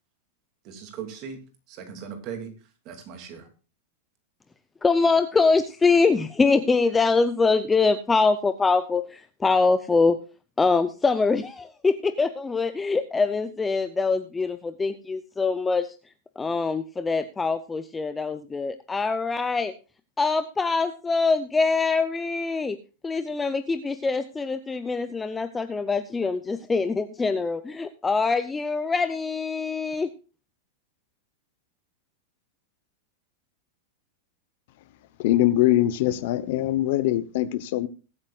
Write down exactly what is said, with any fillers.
This is Coach C, second son of Peggy. That's my share. Come on, Coach C. That was so good. Powerful, powerful, powerful um, summary of what Evan said. That was beautiful. Thank you so much um, for that powerful share. That was good. All right. Apostle Gary. Please remember, keep your shares two to three minutes. And I'm not talking about you. I'm just saying in general. Are you ready? Kingdom greetings. Yes, I am ready. Thank you so much.